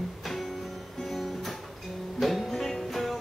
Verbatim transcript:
(no speech)